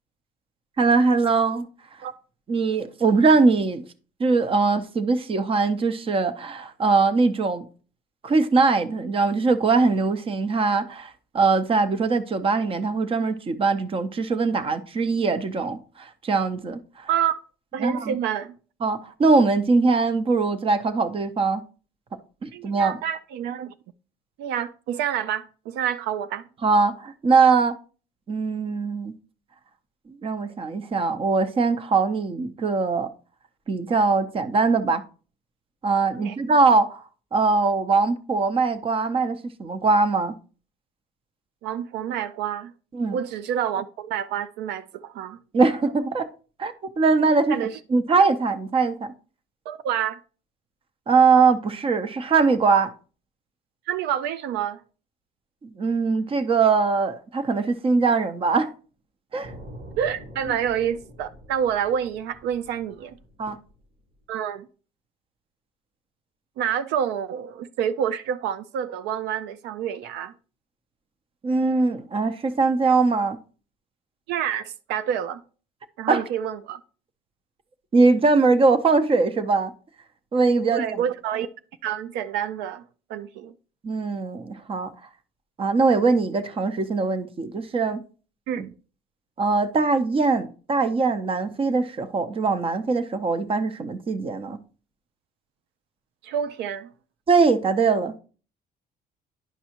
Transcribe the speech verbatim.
h e l l o h e l l o 你我不知道你是呃喜不喜欢就是呃那种 quiz night，你知道吗？就是国外很流行，它呃在比如说在酒吧里面，它会专门举办这种知识问答之夜这种这样子。啊，我很喜嗯，欢。好，那我们今天不如就来考考对方，考可以呀，怎么样？当然可以，没问题。可以呀，你先来吧，你先来考我吧。好，那嗯，让我想一想，我先考你一个比较简单的吧。呃，你知道呃王婆卖瓜卖的是什么瓜吗？王婆卖瓜，我嗯，只知道王婆卖瓜，自卖自夸。那卖的是什么？卖的是你猜一猜，你猜一猜。冬瓜、呃，不是，是哈密瓜。哈密瓜，为什么？嗯，这个他可能是新疆人吧。还蛮有意思的。那我来问一下，问一下你，好，嗯，哪种水果是黄色的，弯弯的，像月牙嗯啊，是香蕉吗？？Yes，答对了。然后你可以问我。你专门儿给我放水是吧？问一个比较简对，我单。找了一个非常简单的问题。嗯，好啊，那我也问你一个常识性的问题，就是嗯，呃，大雁大雁南飞的时候，就往南飞的时候，一般是什么季节呢？秋天。对，答对了。